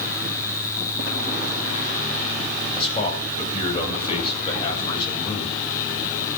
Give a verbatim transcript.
A spot appeared on the face of the half-risen moon.